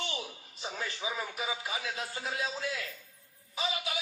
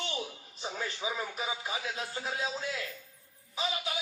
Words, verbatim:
संगमेश्वर में मुकर्रब खान ने दस्तखत लिया उन्हें